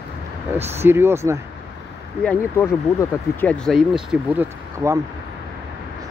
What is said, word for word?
серьезно. И они тоже будут отвечать взаимностью, будут к вам